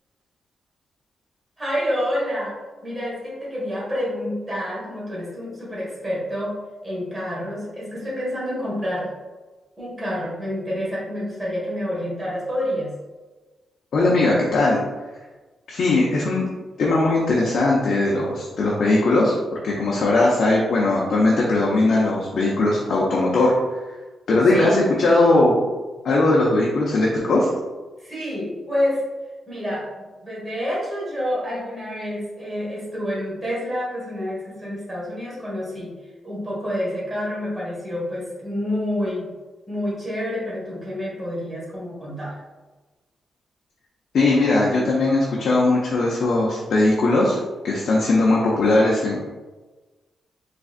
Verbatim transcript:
Jairo, hola. Mira, es que te quería preguntar, como tú eres un súper experto en carros, es que estoy pensando en comprar un carro. Me interesa, me gustaría que me orientaras. ¿Podrías? Hola amiga, ¿qué tal? Sí, es un tema muy interesante de los, de los vehículos, porque como sabrás, hay, bueno, actualmente predominan los vehículos automotor. Pero dime, ¿has Sí, escuchado algo de los vehículos eléctricos? sí, pues mira, pues de hecho yo alguna vez eh, estuve en un Tesla, pues una vez estuve en Estados Unidos, conocí un poco de ese carro, me pareció pues muy, muy chévere, pero tú qué me podrías como contar. Sí, mira, yo también he escuchado mucho de esos vehículos que están siendo muy populares